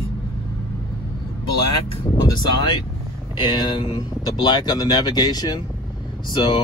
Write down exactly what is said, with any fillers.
black on the side and the black on the navigation. So